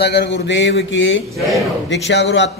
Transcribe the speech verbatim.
सागर गुरुदेव की दीक्षा गुरु आत्मा